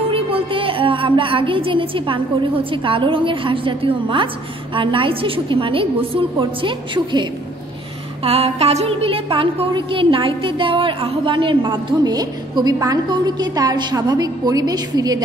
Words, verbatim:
পানকৌড়ি বলতে আমরা আগেই জেনেছি পানকৌড়ি হচ্ছে কালো রঙের হাঁস জাতীয় মাছ আর নাইছে সুখে মানে গোসল করছে সুখে। কাজল বিলে পানকৌড়িকে নাইতে দেওয়ার আহ্বানের মাধ্যমে কবি পানকৌড়িকে তার স্বাভাবিক পরিবেশ ফিরিয়ে